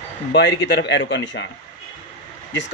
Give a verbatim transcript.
बाहर की तरफ एरो का निशान, जिसका